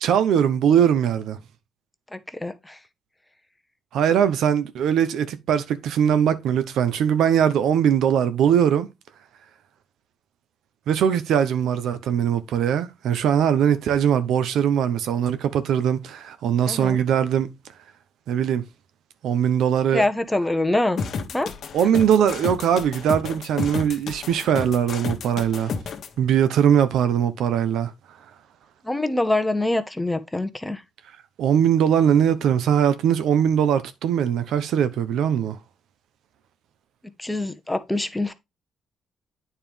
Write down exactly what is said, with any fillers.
Çalmıyorum, buluyorum yerde. Bak ya. Hayır abi sen öyle hiç etik perspektifinden bakma lütfen. Çünkü ben yerde on bin dolar buluyorum ve çok ihtiyacım var zaten benim o paraya. Yani şu an harbiden ihtiyacım var. Borçlarım var mesela onları kapatırdım. Ondan Hı sonra hı. giderdim ne bileyim on bin doları Kıyafet alırdın değil mi? Ha? on bin dolar yok abi giderdim kendime bir işmiş ayarlardım o parayla. Bir yatırım yapardım o parayla. on bin dolarla ne yatırım yapıyorsun ki? on bin dolarla ne yatırım? Sen hayatında hiç on bin dolar tuttun mu eline? Kaç lira yapıyor biliyor musun? üç yüz altmış bin.